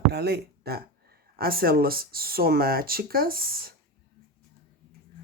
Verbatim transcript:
para ler, tá? As células somáticas